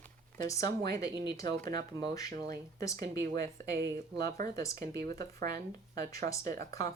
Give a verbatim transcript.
There's some way that you need to open up emotionally. This can be with a lover, this can be with a friend, a trusted, a confidant.